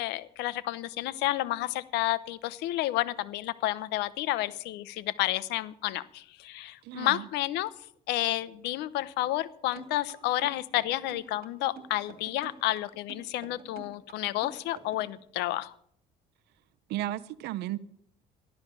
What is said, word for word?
que, que las recomendaciones sean lo más acertadas a ti posible y bueno, también las podemos debatir a ver si, si te parecen o no. Más o Ajá. menos, eh, dime por favor cuántas horas estarías dedicando al día a lo que viene siendo tu, tu negocio o bueno, tu trabajo. Mira, básicamente